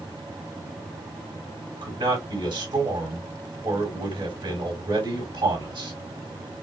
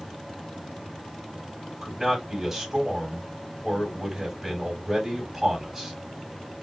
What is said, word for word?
Could not be a storm, or it would have been already upon us.